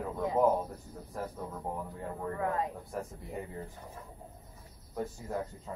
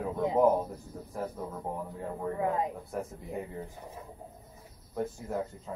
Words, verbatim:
over yeah. a ball, that she's obsessed over a ball, and then we got to worry right. about obsessive behaviors. But she's actually trying